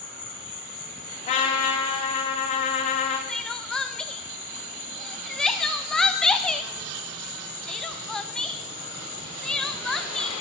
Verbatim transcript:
They don't love me. They don't love me. They don't love me. They don't love me.